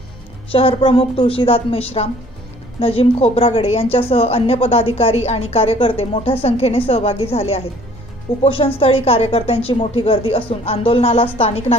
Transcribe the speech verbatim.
शहर प्रमुख तुळशीदास मेश्राम, नजीम खोब्रागडे यांच्यासह अन्य पदाधिकारी आणि कार्यकर्ते मोठ्या संख्येने सहभागी झाले आहेत। उपोषणस्थळी कार्यकर्त्यांची मोठी गर्दी असून आंदोलनाला स्थानिक